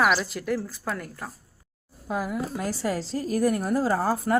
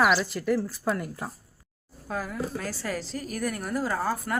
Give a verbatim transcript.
அரைச்சிட்டு மிக்ஸ் பண்ணிக்கிட்டோம். பாருங்கள் நைஸ் ஆகிடுச்சு. இதை நீங்கள் வந்து ஒரு ஆஃப் அன் ஹவர்